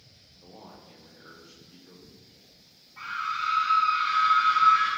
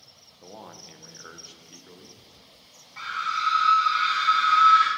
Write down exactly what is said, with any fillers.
Go on, Amory urged eagerly.